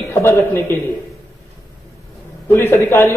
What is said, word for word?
खबर रखने के लिए पुलिस अधिकारियों